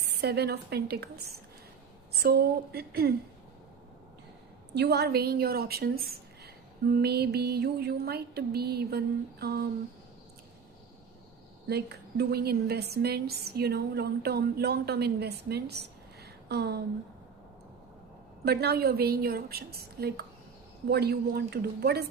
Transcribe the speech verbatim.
Seven of Pentacles. So you are weighing your options. Maybe you you might be even um, like doing investments, you know, long-term long-term investments. Um, but now you're weighing your options. Like, what do you want to do? What is